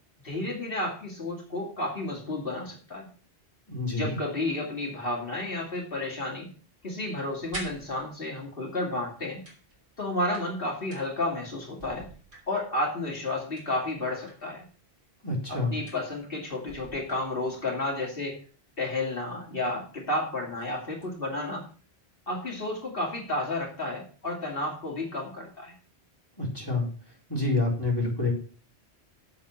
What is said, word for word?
धीरे-धीरे आपकी सोच को काफ़ी मज़बूत बना सकता है। जब जी, कभी अपनी भावनाएँ या फिर परेशानी किसी भरोसेमंद इंसान से हम खुलकर बाँटते हैं, तो हमारा मन काफ़ी हल्का महसूस होता है और आत्मविश्वास भी काफ़ी बढ़ सकता है। अच्छा। अपनी पसंद के छोटे-छोटे काम रोज़ करना जैसे टहलना या किताब पढ़ना या फिर कुछ बनाना, आपकी सोच को काफ़ी ताज़ा रखता है और तनाव को भी कम करता है। अच्छा। जी, आपने बिल्कुल एक